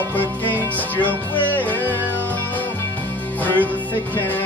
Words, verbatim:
Up against your will, through the thick and